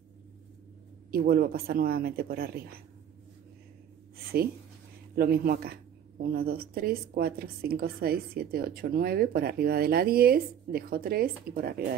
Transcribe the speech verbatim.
y vuelvo a pasar nuevamente por arriba. ¿Sí? Lo mismo acá. uno, dos, tres, cuatro, cinco, seis, siete, ocho, nueve. Por arriba de la diez, dejo tres y por arriba de